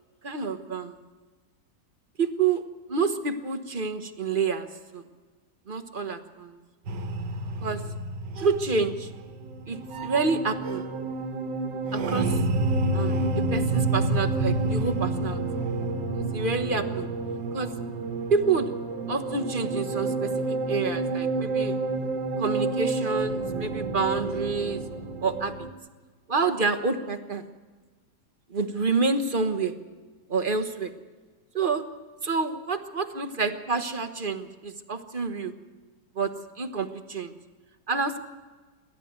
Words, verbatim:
kind of um, people, most people change in layers, so not all at once. Because true change, it really happens across um, a person's personality, like the whole personality. Yes, it really happens because people would often change in some specific areas, like maybe communications, maybe boundaries or habits, while their old pattern would remain somewhere or elsewhere. So, so what, what looks like partial change is often real, but incomplete change. And as